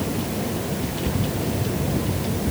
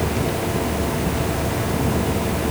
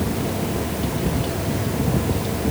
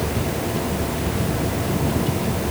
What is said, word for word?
(no speech)